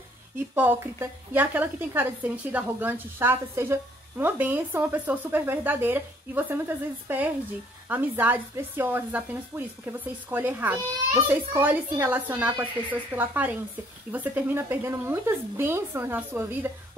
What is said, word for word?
hipócrita e aquela que tem cara de ser metida, arrogante, chata, seja uma bênção, uma pessoa super verdadeira, e você muitas vezes perde amizades preciosas apenas por isso, porque você escolhe errado. Você escolhe se relacionar com as pessoas pela aparência, e você termina perdendo muitas bênçãos na sua vida